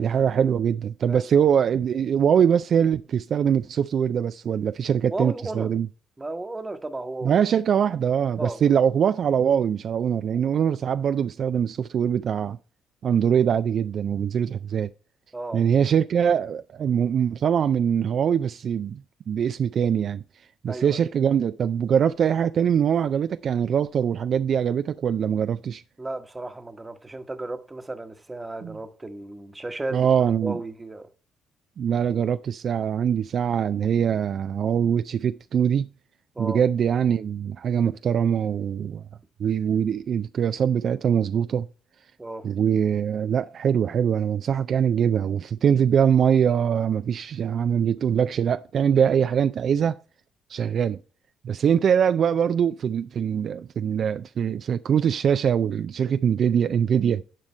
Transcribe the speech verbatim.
دي حاجة حلوة جدا. طب بس هو هواوي بس هي اللي بتستخدم السوفت وير ده بس، ولا في شركات تانية هواوي اونر. بتستخدمه؟ ما هو اونر تبع ما هواوي. هي شركة واحدة اه، بس اه. العقوبات على هواوي مش على اونر، لان اونر ساعات برضو بيستخدم السوفت وير بتاع اندرويد عادي جدا وبينزلوا تحديثات. اه. يعني هي شركة م- م- طالعة من هواوي بس باسم تاني يعني. بس هي ايوه. شركة جامدة. طب جربت أي حاجة تاني من هواوي عجبتك؟ يعني الراوتر والحاجات دي عجبتك ولا مجربتش؟ لا بصراحة ما جربتش. انت جربت مثلا الساعة؟ جربت الشاشات اه بتاعت أنا، هواوي؟ لا لا جربت الساعة. عندي ساعة اللي هي هواوي واتش فيت اتنين دي. اه. بجد يعني حاجة محترمة، و... والقياسات بتاعتها مظبوطة. اه. ولا حلوة حلوة، أنا بنصحك يعني تجيبها وتنزل بيها المية. مفيش يعني ما بتقولكش لا، تعمل بيها أي حاجة أنت عايزها شغالة. بس أنت إيه رأيك بقى برضو في ال في ال في ال في, في كروت الشاشة وشركة انفيديا انفيديا